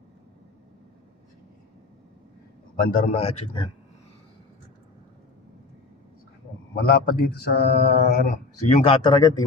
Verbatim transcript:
Banda rin ng exit niyan. Malapad dito sa ano, so yung gutter agad,